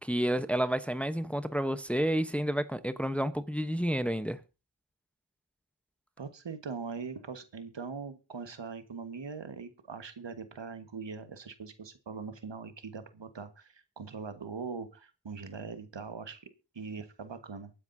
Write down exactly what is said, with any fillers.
que ela ela vai sair mais em conta pra você e você ainda vai co- economizar um pouco de dinheiro ainda. Pode ser, então. Aí, posso, então, com essa economia, aí acho que daria para incluir essas coisas que você falou no final aí, que dá para botar controlador, um gilete e tal. Acho que iria ficar bacana.